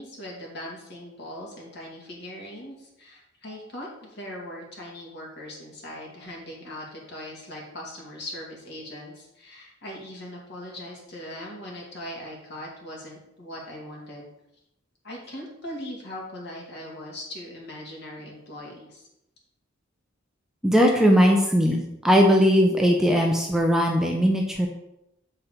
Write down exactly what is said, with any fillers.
with the bouncing balls and tiny figurines. I thought there were tiny workers inside handing out the toys like customer service agents. I even apologized to them when a toy I got wasn't what I wanted. I can't believe how polite I was to imaginary employees. That reminds me, I believe A T Ms were run by miniature